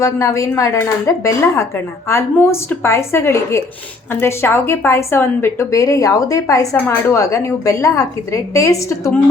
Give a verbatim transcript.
ಇವಾಗ ನಾವೇನು ಮಾಡೋಣ ಅಂದರೆ ಬೆಲ್ಲ ಹಾಕೋಣ. ಆಲ್ಮೋಸ್ಟ್ ಪಾಯಸಗಳಿಗೆ ಅಂದರೆ ಶಾವಿಗೆ ಪಾಯಸ ಅಂದ್ಬಿಟ್ಟು ಬೇರೆ ಯಾವುದೇ ಪಾಯಸ ಮಾಡುವಾಗ ನೀವು ಬೆಲ್ಲ ಹಾಕಿದರೆ ಟೇಸ್ಟ್ ತುಂಬ